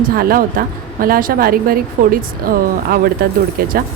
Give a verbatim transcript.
झाला होता. मला अशा बारीक बारीक फोडीच आवडतात दोडक्याच्या.